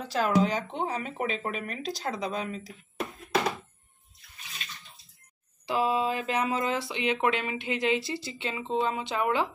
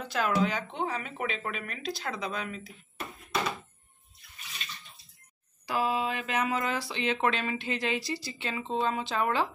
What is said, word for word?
चावल या आम कोड़े कोड़े मिनट छाड़दबा एमती तो ये आमर ये कोड़े मिनट हो जाइए चिकेन को आम चावल